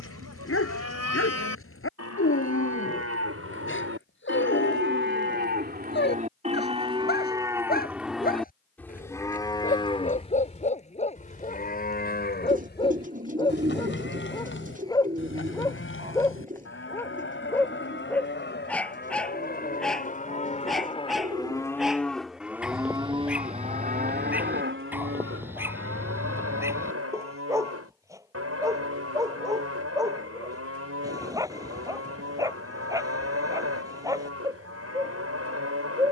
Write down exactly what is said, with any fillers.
(no speech)